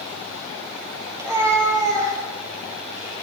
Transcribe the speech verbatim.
(no speech)